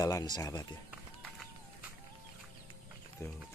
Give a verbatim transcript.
Jalan sahabat ya. Tuh.